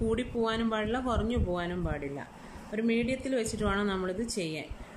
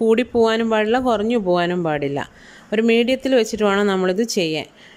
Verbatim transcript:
കൂടി പോകാനും പാടില്ല, കുറഞ്ഞു പോകാനും പാടില്ല. ഒരു മീഡിയത്തിൽ വെച്ചിട്ട് വേണം നമ്മളിത് ചെയ്യാൻ.